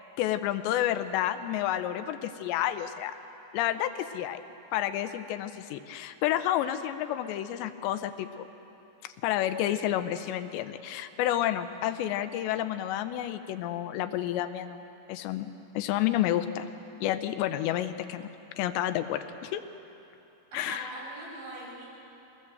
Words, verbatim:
que de pronto de verdad me valore, porque sí hay, o sea, la verdad es que sí hay, para qué decir que no, sí, sí, pero ajá, uno siempre como que dice esas cosas, tipo, para ver qué dice el hombre, si me entiende, pero bueno, al final que iba la monogamia y que no, la poligamia no, eso no, eso a mí no me gusta, y a ti, bueno, ya me dijiste que no, que no estabas de acuerdo.